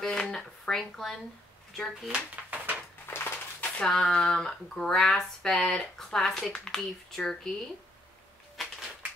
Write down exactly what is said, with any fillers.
Ben Franklin jerky, some grass-fed classic beef jerky,